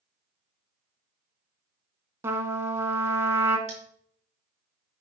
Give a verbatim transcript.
(no speech)